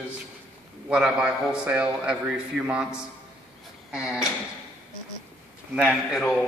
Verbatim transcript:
is what I buy wholesale every few months, and then it'll